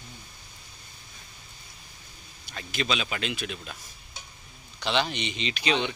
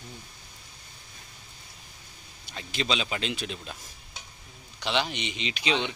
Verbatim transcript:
అగ్గి బల పడించుడు ఇప్పుడు కదా ఈ హీట్కే ఊరికి